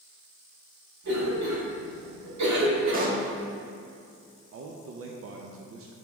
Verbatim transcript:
All of the lake bottoms of Wisconsin